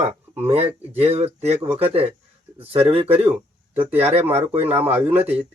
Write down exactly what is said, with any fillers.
મેં જે તે વખતે સર્વે કર્યું તો ત્યારે મારું કોઈ નામ આવ્યું નથી.